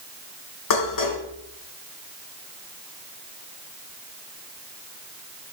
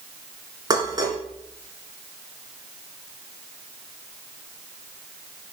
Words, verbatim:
(no speech)